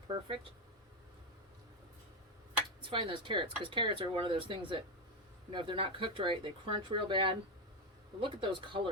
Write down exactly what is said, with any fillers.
perfect. Let's find those carrots, because carrots are one of those things that, you know, if they're not cooked right, they crunch real bad. But look at those colors.